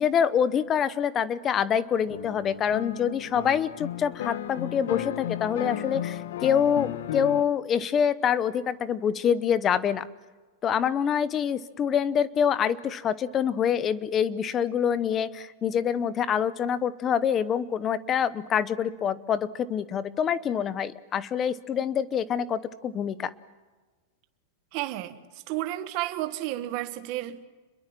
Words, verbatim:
নিজেদের অধিকার আসলে তাদেরকে আদায় করে নিতে হবে। কারণ যদি সবাই চুপচাপ হাত পা গুটিয়ে বসে থাকে তাহলে আসলে কেউ, কেউ এসে তার অধিকার তাকে বুঝিয়ে দিয়ে যাবে না। তো আমার মনে হয় যে স্টুডেন্টদেরকেও আরেকটু সচেতন হয়ে এ বি এই বিষয়গুলো নিয়ে নিজেদের মধ্যে আলোচনা করতে হবে এবং কোনো একটা কার্যকরী পদ পদক্ষেপ নিতে হবে। তোমার কি মনে হয় আসলে স্টুডেন্টদের কি এখানে কতটুকু ভূমিকা? হ্যাঁ হ্যাঁ, স্টুডেন্টরাই হচ্ছে ইউনিভার্সিটির